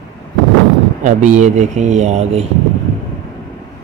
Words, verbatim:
अभी ये देखें ये आ गई।